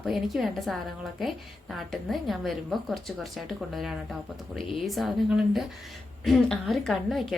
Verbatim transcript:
അപ്പോൾ എനിക്ക് വേണ്ട സാധനങ്ങളൊക്കെ നാട്ടിൽ നിന്ന് ഞാൻ വരുമ്പോൾ കുറച്ച് കുറച്ചായിട്ട് കൊണ്ടുവരാണ് കേട്ടോ. അപ്പോൾ കുറേ സാധനങ്ങളുണ്ട്, ആരും കണ്ണ് വയ്ക്കാതെ